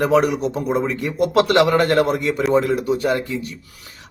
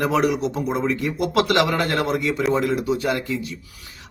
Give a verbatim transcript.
നിലപാടുകൾക്കൊപ്പം കുടപിടിക്കുകയും ഒപ്പത്തിൽ അവരുടെ ചില വർഗീയ പരിപാടികൾ എടുത്തു വെച്ച് അരക്കുകയും ചെയ്യും.